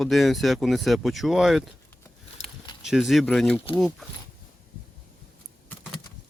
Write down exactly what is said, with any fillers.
Подивимося, як вони себе почувають, чи зібрані в клуб.